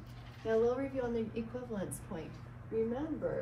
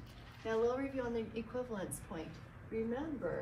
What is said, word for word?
Now a little review on the equivalence point. Remember,